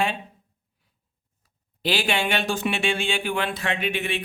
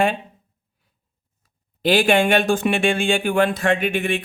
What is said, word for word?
है। एक एंगल तो उसने दे दिया कि वन थर्टी डिग्री